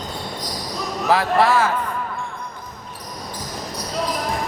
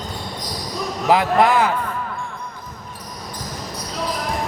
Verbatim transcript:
Back pass.